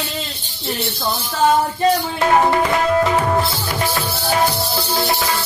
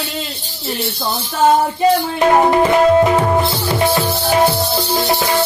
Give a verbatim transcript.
सौता के